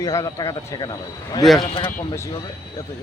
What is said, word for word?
দুই হাজার টাকাটা ঠেকে না ভাই, দুই হাজার টাকা কম বেশি হবে এত।